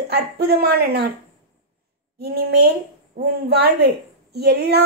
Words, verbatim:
அற்புதமான நாள். இனிமேல் உன் வாழ்வில் எல்லா